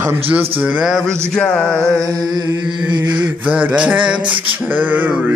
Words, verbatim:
I'm just an average guy that, that can't carry